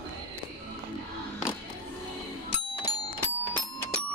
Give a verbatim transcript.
(no speech)